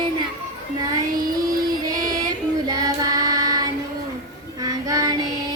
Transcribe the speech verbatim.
નહીં રે ભૂલવાનું આંગણે